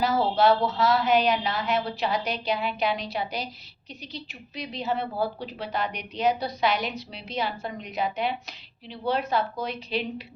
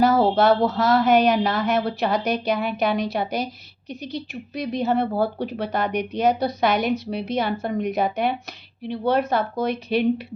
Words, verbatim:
ना होगा वो हाँ है या ना है, वो चाहते क्या हैं क्या नहीं चाहते। किसी की चुप्पी भी हमें बहुत कुछ बता देती है, तो साइलेंस में भी आंसर मिल जाता है। यूनिवर्स आपको एक हिंट